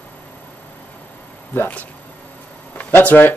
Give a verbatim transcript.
That. That's right.